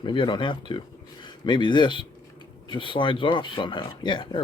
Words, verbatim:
Maybe I don't have to. Maybe this just slides off somehow. Yeah, there